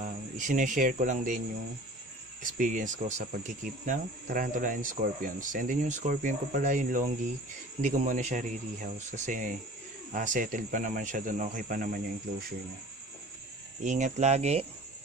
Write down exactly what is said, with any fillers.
Uh, isineshare ko lang din yung experience ko sa pagkikip ng tarantula and scorpions. And then yung scorpion ko pala, yung longgi, hindi ko muna siya re-rehouse kasi uh, settled pa naman siya doon, okay pa naman yung enclosure niya. Ingat lagi.